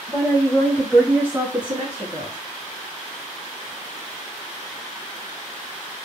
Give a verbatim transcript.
But are you willing to burden yourself with some extra guilt?